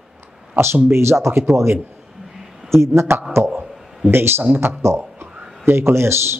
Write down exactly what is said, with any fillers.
asumbe za to kituagin id na takto de isang na takto yay koles